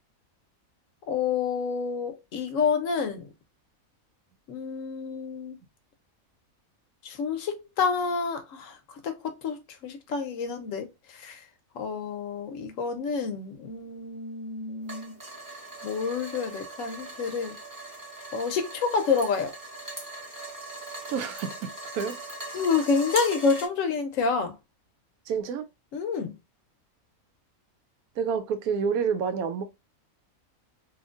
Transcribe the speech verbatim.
어, 이거는, 음, 중식당, 아, 근데 그것도 중식당이긴 한데. 어, 이거는, 음, 뭘 줘야 될까, 힌트를. 어, 식초가 들어가요. 그래요? 이거 굉장히 결정적인 힌트야. 진짜? 음, 내가 그렇게 요리를 많이 안 먹,